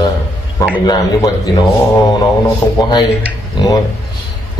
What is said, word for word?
mà mình làm như vậy thì nó nó nó không có hay, đúng không?